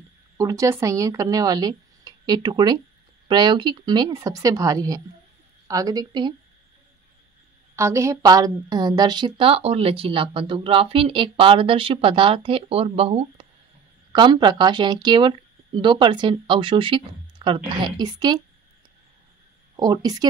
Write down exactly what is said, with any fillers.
ऊर्जा संचयन करने वाले ये टुकड़े प्रायोगिक में सबसे भारी है। आगे देखते हैं। आगे है पारदर्शिता और लचीलापन। तो ग्राफीन एक पारदर्शी पदार्थ है और बहु कम प्रकाश यानी केवल दो परसेंट अवशोषित करता है। इसके और इसके